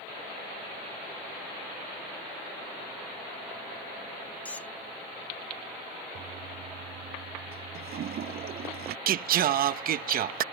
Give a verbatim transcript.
Good job, good job.